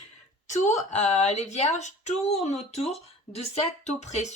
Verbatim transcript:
Tous euh, les vierges tournent autour de cette oppression.